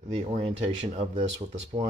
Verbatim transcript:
the orientation of this with the spline.